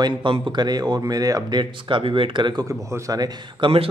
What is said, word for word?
pump करें और मेरे अपडेट्स का भी वेट करें, क्योंकि बहुत सारे कमेंट्स